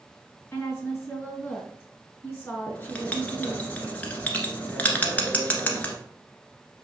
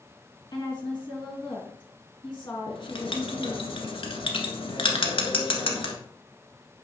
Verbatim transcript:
And as Messala looked, he saw she was in tears.